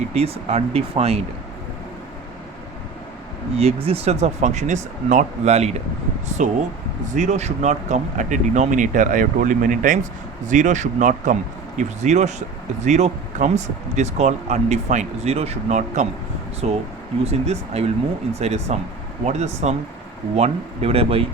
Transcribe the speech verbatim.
it is undefined. The existence of function is not valid. So zero should not come at a denominator. I have told you many times, zero should not come. If zero zero comes, it is called undefined. Zero should not come. So using this, I will move inside a sum. What is the sum? one divided by